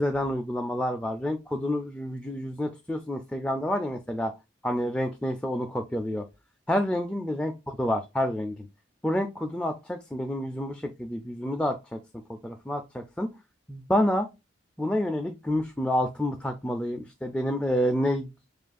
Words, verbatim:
eden uygulamalar var. Renk kodunu vücudu yüzüne tutuyorsun. Instagram'da var ya mesela, hani renk neyse onu kopyalıyor. Her rengin bir renk kodu var. Her rengin. Bu renk kodunu atacaksın. Benim yüzüm bu şekilde değil. Yüzümü de atacaksın. Fotoğrafını atacaksın. Bana buna yönelik gümüş mü altın mı takmalıyım? İşte benim e, ne